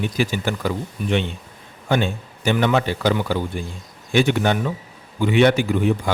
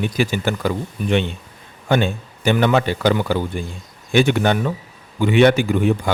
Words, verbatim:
નિત્ય ચિંતન કરવું જોઈએ અને તેમના માટે કર્મ કરવું જોઈએ. એ જ જ્ઞાનનો ગૃહ્યાતિ ગૃહ્ય ભાગ